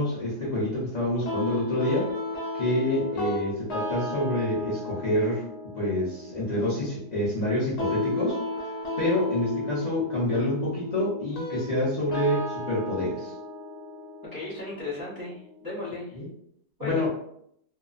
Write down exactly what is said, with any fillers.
este jueguito que estábamos jugando el otro día, que eh, se trata sobre escoger pues entre dos escenarios hipotéticos, pero en este caso cambiarlo un poquito y que sea sobre superpoderes. Ok, suena interesante. Démosle. ¿Sí? Bueno, Bueno,